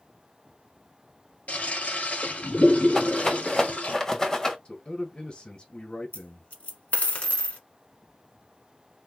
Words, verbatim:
So out of innocence, we write them.